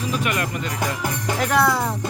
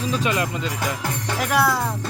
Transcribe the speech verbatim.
পর্যন্ত চলে আপনাদের এটা? এটা